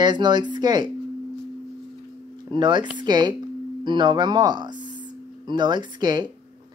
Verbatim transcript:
There's no escape. No escape, no remorse. No escape,